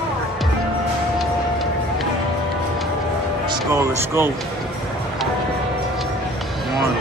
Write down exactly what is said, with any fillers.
Let's go, let's go. One.